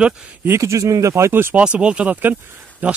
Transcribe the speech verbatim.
эки жүз миң деп айтылыш баасы болуп жатат экен.